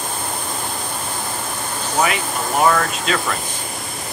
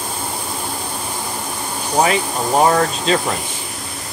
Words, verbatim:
Quite a large difference.